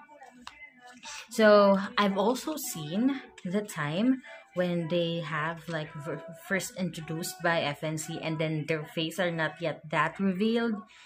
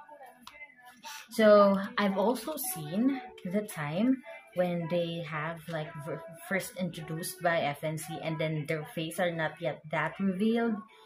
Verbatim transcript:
So I've also seen the time when they have like first introduced by F N C and then their face are not yet that revealed,